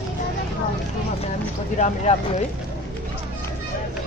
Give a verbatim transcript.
कति राम्रो राम्रो है।